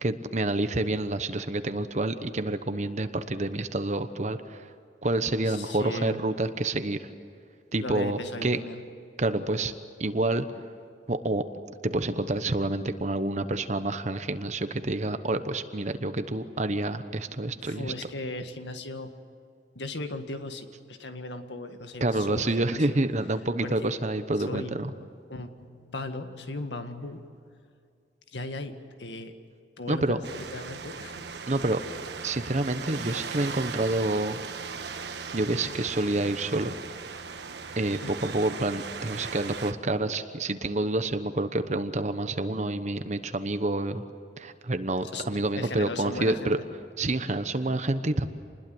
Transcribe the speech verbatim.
que me analice bien la situación que tengo actual y que me recomiende a partir de mi estado actual cuál sería la mejor hoja de Sí, ruta que seguir. lo del Tipo, peso líquido. que, claro, pues igual, o, o te puedes encontrar seguramente con alguna persona maja en el gimnasio que te diga, ole, pues mira, yo que tú haría esto, esto y Fu, es esto. que el gimnasio, yo si voy contigo, sí, es que a mí me da un poco de cosa ir Claro, lo solo al suyo gimnasio. da un poquito de cosa ir Porque por tu cuenta, soy ¿no? un palo, soy un bambú. Y ahí hay eh, No, pero, puertas todo el rato. no, pero, sinceramente, yo sí que me he encontrado, yo que sé que solía ir solo. Eh, poco a poco, en plan, tengo que quedando por las caras. Y si tengo dudas, yo me acuerdo que preguntaba más de uno y me, me he hecho amigo. A ver, no Eso sí, amigo, en amigo, pero general son conocido. buena Pero gente. sí, en general son buena gente y, tam-